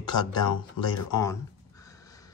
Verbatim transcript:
cut down later on.